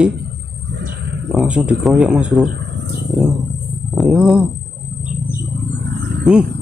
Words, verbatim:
langsung dikeroyok Mas Bro. Ayo, ayo. Hmm.